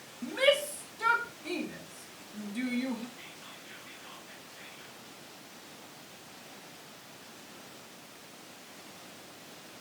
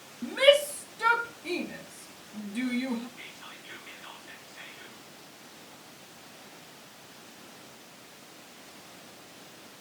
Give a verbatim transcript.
Mister Penis, do you...